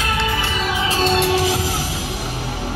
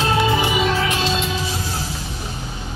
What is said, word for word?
(no speech)